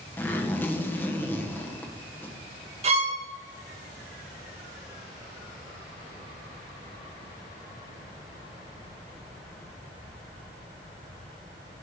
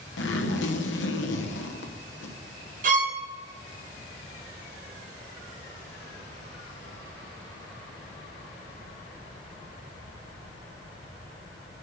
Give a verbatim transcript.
(no speech)